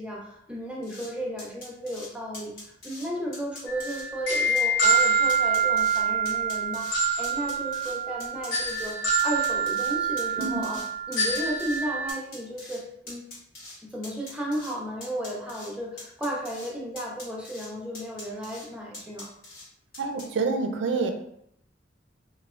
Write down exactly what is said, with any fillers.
这样，嗯，那你说的这点儿真的特别有道理。嗯，那就是说除了就是说有这种偶尔跳出来这种烦人的人吧，哎，那就是说在卖这个二手的东西的时候嗯。啊，你的这个定价大概可以就是，嗯，怎么去参考呢？因为我也怕我就挂出来一个定价不合适，然后就没有人来买这样。哎，我觉得你可以